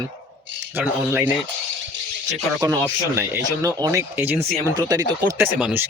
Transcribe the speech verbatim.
কারণ অনলাইনে চেক করার কোনো অপশন নাই। এই জন্য অনেক এজেন্সি এমন প্রতারিত করতেছে মানুষ।